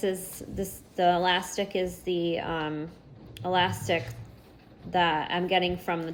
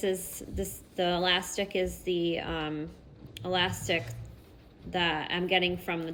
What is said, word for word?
This is this the elastic is the um, elastic that I'm getting from the